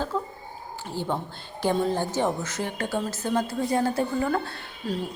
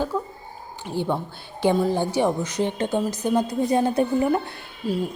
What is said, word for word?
থাকো এবং কেমন লাগছে অবশ্যই একটা কমেন্টসের মাধ্যমে জানাতে ভুলো না।